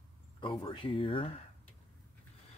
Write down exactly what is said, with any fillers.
over here.